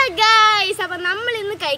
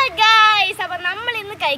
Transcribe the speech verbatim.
Guys, so we will